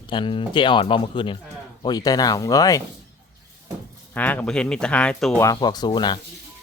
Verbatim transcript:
อันเจ๊อ่อนบ่เมื่อคืนนี่โอ้ยอีใต้หนาวมึงเอ้ยหากับบ่เห็นมีแต่หายตัวพวกซูนะ